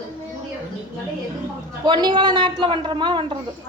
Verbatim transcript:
பொன்னி வேலை நாட்டில் பண்ணுறமா பண்ணுறது